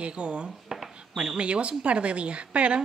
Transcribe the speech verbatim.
Llegó. Bueno, me llegó hace un par de días, pero